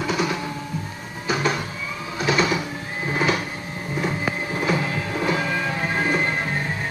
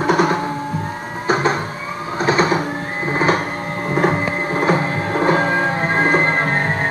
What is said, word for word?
(no speech)